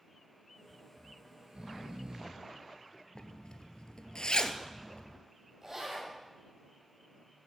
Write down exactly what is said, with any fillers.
(no speech)